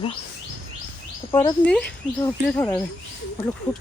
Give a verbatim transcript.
परत मी झोपले थोडा वेळ. म्हटलं खूप